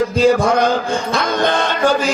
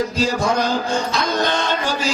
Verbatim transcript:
দিয়ে ভরা আল্লাহ নবী